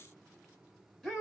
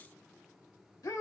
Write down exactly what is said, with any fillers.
(no speech)